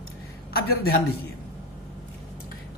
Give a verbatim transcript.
आप जरा ध्यान दीजिए,